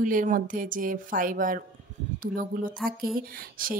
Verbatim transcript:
চুলের মধ্যে যে ফাইবার তুলোগুলো থাকে সেই